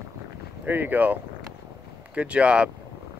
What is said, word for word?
There you go. Good job.